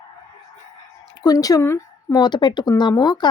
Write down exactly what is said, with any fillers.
కొంచెం మూత పెట్టుకుందాము.